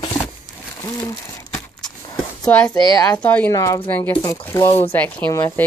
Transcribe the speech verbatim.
So I said, I thought, you know, I was going to get some clothes that came with it.